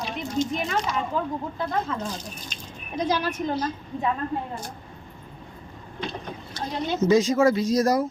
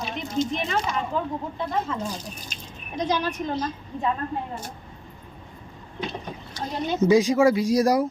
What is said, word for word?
যদি ভিজিয়ে নাও তারপর গোবরটা দাও ভালো হবে। এটা জানা ছিল না, জানা হয়ে গেল। বেশি করে ভিজিয়ে দাও।